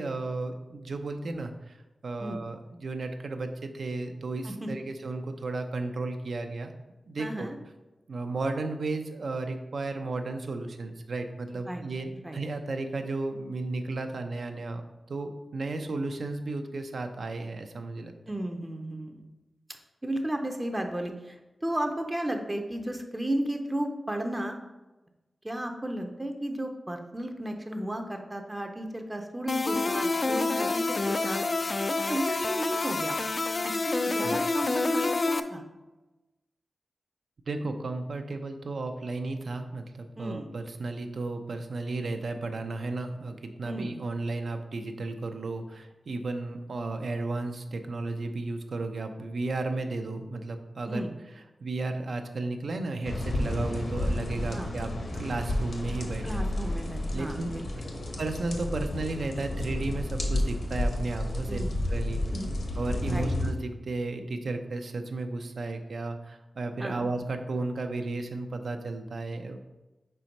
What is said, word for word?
अ, जो बोलते हैं ना हुँ, अ, जो नटखट बच्चे थे तो इस तरीके से उनको थोड़ा कंट्रोल किया गया। हाँ, देखो हाँ, modern ways require modern solutions right मतलब राइट, ये राइट, नया तरीका जो मि- निकला था नया नया तो नए सॉल्यूशंस भी उसके साथ आए हैं ऐसा मुझे लगता है। हुँ, हुँ, हुँ। ये बिल्कुल आपने सही बात बोली। तो आपको क्या लगता है कि जो स्क्रीन के थ्रू पढ़ना, क्या आपको लगता है कि जो पर्सनल कनेक्शन हुआ करता था टीचर का स्टूडेंट के साथ, स्टूडेंट का टीचर के साथ, वो कहीं न कहीं मिस हो गया? उससे ज़्यादा कंफर्टेबल क्या था? देखो कंफर्टेबल तो ऑफलाइन ही था मतलब हुँ, पर्सनली तो पर्सनली ही रहता है पढ़ाना है ना अ, कितना भी हुँ, ऑनलाइन आप डिजिटल कर लो इवन एडवांस टेक्नोलॉजी भी यूज़ करोगे आप वीआर में दे दो मतलब अगर हुँ, वीआर आजकल निकला है ना हेडसेट लगाओगे तो लगेगा हाँ, कि आप क्लासरूम में ही बैठे हो। क्लासरूम में बैठे हाँ, लेकिन बिल्कुल। पर्सनल तो पर्सनल ही रहता है, थ्री डी में सब कुछ दिखता है अपनी आँखों से हुँ, लिटरली हुँ, और राइट, इमोशंस दिखते हैं, टीचर का सच में गुस्सा है क्या? या फिर हाँ, आवाज़ का टोन का वेरिएशन पता चलता है।